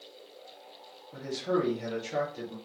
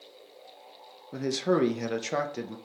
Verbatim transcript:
But his hurry had attracted